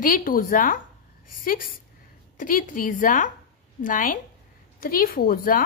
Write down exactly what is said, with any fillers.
three to ज़ा six, three three ज़ा nine, three four ज़ा